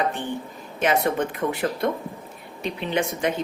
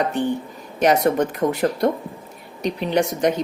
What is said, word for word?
चपाती यासोबत खाऊ शकतो. टिफिनला सुद्धा ही